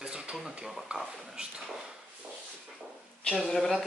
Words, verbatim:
Izračunati ovako nešto. Čas, bre, brate.